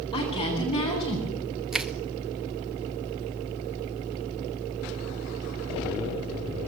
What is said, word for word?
I can't imagine.